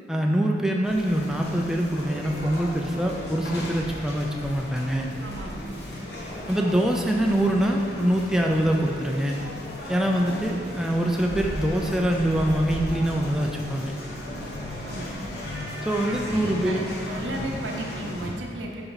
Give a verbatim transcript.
அ நூறு பேர்னா நீங்க ஒரு நாற்பது பேருக்கு குடுங்க. ஏன்னா பொங்கல் பெருசா ஒரு சில பேர் வச்சுப்பாங்க, வச்சுக்க மாட்டாங்க. அப்ப தோசைன்னா நூறுனா நூத்தி அறுபதா குடுத்துருங்க. ஏன்னா வந்துட்டு அ ஒரு சில பேர் தோசைலாம் ரெண்டு வாங்குவாங்க, இட்லினா ஒன்று தான் வச்சுப்பாங்க. ஸோ வந்து நூறு பேர்